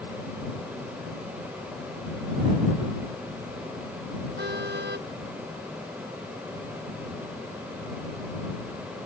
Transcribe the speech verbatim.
(no speech)